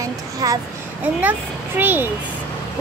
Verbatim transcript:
and have enough trees.